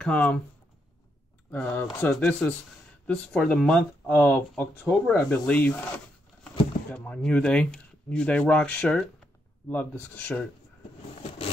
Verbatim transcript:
come. Uh, so this is this is for the month of October, I believe. Got my New Day New Day Rock shirt. Love this shirt.